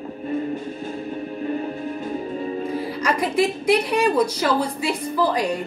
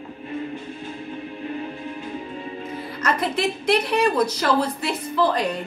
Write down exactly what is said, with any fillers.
I did, did Haywood show us this footage